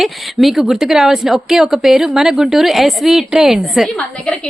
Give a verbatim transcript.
మీకు గుర్తుకు రావాల్సిన ఒకే ఒక పేరు మన గుంటూరు ఎస్వి ట్రెండ్స్. మన దగ్గర